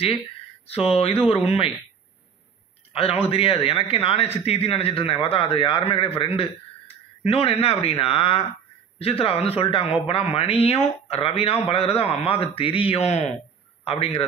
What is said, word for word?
So இது ஒரு உண்மை, அது நமக்கு தெரியாது. எனக்கே நானே சித்தி கித்தின்னு நினச்சிட்டு இருந்தேன், பார்த்தா அது யாருமே கிடையாது, ஃப்ரெண்டு. இன்னொன்று என்ன அப்படின்னா, விசித்ரா வந்து சொல்லிட்டாங்க ஓப்பனாக, மணியும் ரவீனாவும் பழகிறது அவங்க அம்மாவுக்கு தெரியும் அப்படிங்கிறது.